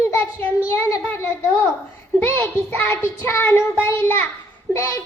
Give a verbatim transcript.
दर्शन मिळणं भरलं तो भेटीसाठी छान उभारला भेट